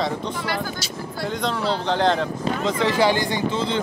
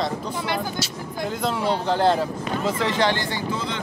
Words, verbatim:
Cara, eu tô suave. Feliz ano novo, galera. Vocês realizem tudo